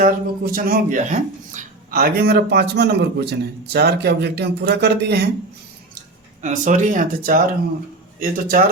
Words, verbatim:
चार वो क्वेश्चन हो गया है। आगे मेरा पाँचवा नंबर क्वेश्चन है। चार के ऑब्जेक्टिव हम पूरा कर दिए हैं, सॉरी यहाँ तो चार, ये तो चार